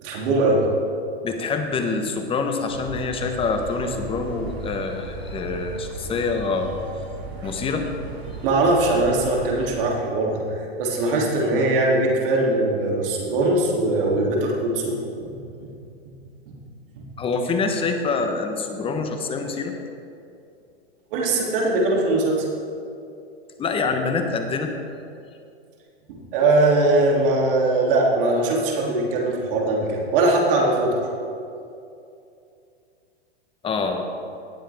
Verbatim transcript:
بحبهم قوي. بتحب السوبرانوس عشان هي شايفة توني سوبرانو آه، آه، شخصية مثيرة؟ ما اعرفش، انا لسه ما اتكلمتش معاها في الحوار ده، بس لاحظت ان هي يعني بيك فان السوبرانوس وبيتر كول سول. هو في ناس شايفة إن سوبرانو شخصية مثيرة؟ كل الستات اللي كانوا في المسلسل. لا يعني بنات قدنا. آه ما لا ما شفتش حد بيتكلم في الحوار ده قبل كده، ولا حتى على تويتر. اه